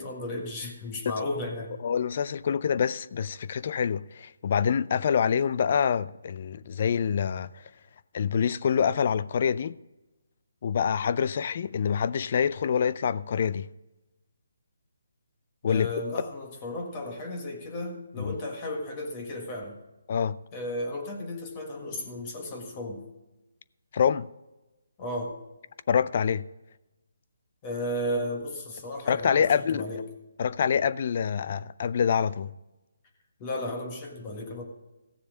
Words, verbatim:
اندر ايدج مش بس معقولة يعني. هو المسلسل كله كده، بس بس فكرته حلوة. وبعدين قفلوا عليهم بقى ال... زي ال... البوليس كله قفل على القرية دي، وبقى حجر صحي ان محدش لا يدخل ولا يطلع من القرية دي. واللي أه لا، انا اتفرجت على حاجة زي كده، لو انت حابب حاجات زي كده فعلا. اه أه انا متأكد ان انت سمعت عنه، اسمه مسلسل فروم. فروم، اه. اتفرجت عليه. أه بص الصراحة اتفرجت يعني انا عليه مش هكدب قبل عليك. اتفرجت عليه قبل قبل ده على طول. لا لا، انا مش هكدب عليك، انا